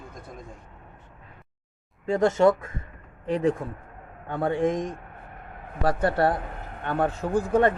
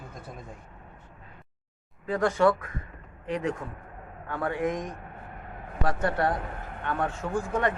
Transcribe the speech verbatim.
চলে যাই। প্রিয় দর্শক, এই দেখুন আমার এই বাচ্চাটা আমার সবুজ গলা